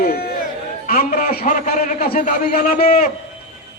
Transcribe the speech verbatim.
আমরা সরকারের কাছে দাবি জানাবো,